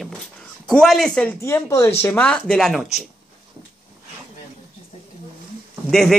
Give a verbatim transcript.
¿Cuál es el tiempo del Shema de la noche? Desde